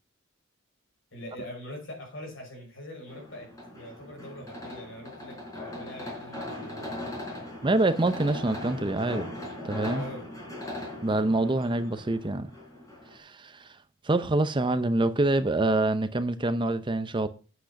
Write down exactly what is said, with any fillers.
ال- الامارات لا خالص، عشان حاسس الامارات بقت يعتبر دوله غربيه. يعني انا رحت هناك كنت بعملها كانها مش. ما هي بقت مالتي ناشونال كانتري عادي، انت فاهم. اه. بقى الموضوع هناك بسيط يعني. طب خلاص يا معلم، لو كده يبقى نكمل كلامنا وقت تاني ان شاء الله.